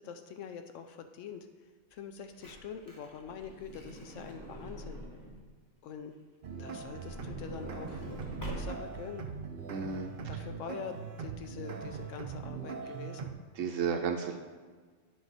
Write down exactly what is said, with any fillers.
das Ding ja jetzt auch verdient. fünfundsechzig Stunden Woche, meine Güte, das ist ja ein Wahnsinn. Und da solltest du dir dann auch die Sache gönnen. Dafür war ja die, diese, diese ganze Arbeit gewesen. Diese ganze